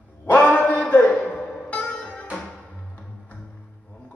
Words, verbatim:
One day